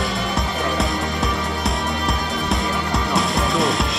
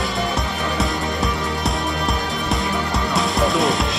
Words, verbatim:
No, tu.